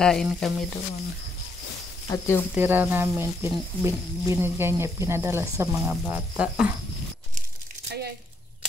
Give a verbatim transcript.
kain kami doon. At yung tira namin, pin, bin, binigay niya, pinadala sa mga bata. Ay, ay.